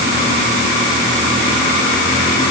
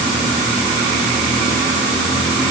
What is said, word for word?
(no speech)